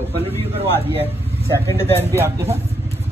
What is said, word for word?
open भी करवा दिया है, सेकंड डिजाइन भी आपके साथ